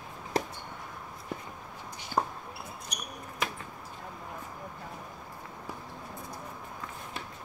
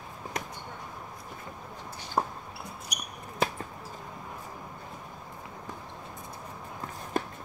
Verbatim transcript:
(no speech)